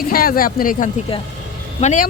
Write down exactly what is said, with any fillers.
খাওয়া যায় আপনার এখান থেকে, মানে